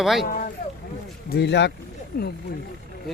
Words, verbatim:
ভাই দুই লাখ নব্বই।